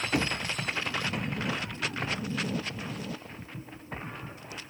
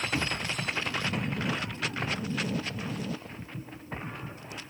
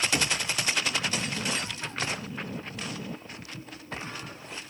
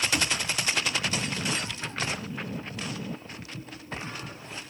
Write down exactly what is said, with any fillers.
(no speech)